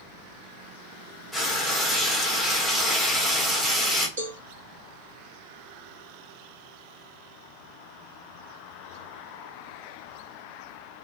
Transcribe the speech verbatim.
(no speech)